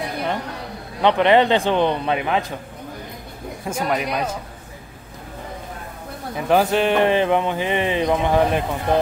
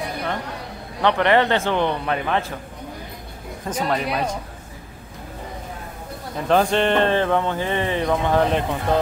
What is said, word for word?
¿Ah? No, pero es el de su marimacho. Su marimacho. Entonces vamos a ir y vamos a darle con todo.